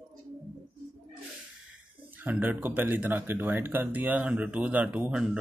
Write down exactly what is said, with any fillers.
hundred को पहली तरह के डिवाइड कर दिया, हंड्रेड टू ज़ा टू हंड्रेड